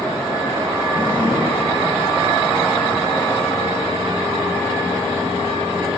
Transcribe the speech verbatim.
(no speech)